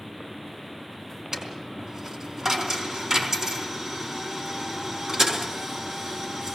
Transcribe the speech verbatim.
(no speech)